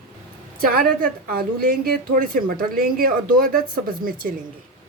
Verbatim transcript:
चार अदद आलू लेंगे, थोड़े से मटर लेंगे और दो अदद सब्ज़ मिर्चें लेंगे।